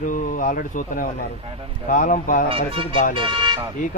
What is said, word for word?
Already చూస్తూనే ఉన్నారు, కాలం పరిస్థితి బాగాలేదు. ఈ